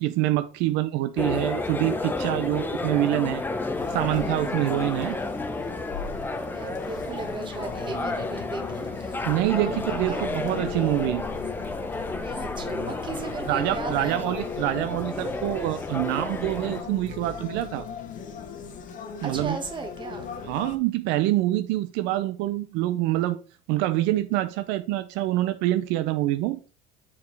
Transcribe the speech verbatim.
जिसमें मक्खी बन होती है, सुदीप किच्चा जो उसमें विलन है, सामंथा उसमें हीरोइन है। नहीं देखी तो देखो, बहुत अच्छी मूवी है। राजा राजा मौली राजा मौली सर को नाम जो है उसी मूवी के बाद तो मिला था। मतलब अच्छा, ऐसा है क्या? हाँ, उनकी पहली मूवी थी, उसके बाद उनको लोग मतलब उनका विजन इतना अच्छा था, इतना अच्छा उन्होंने प्रेजेंट किया था मूवी को